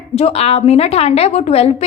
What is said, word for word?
जो मेना ठांडा है वो ट्वेल्व पे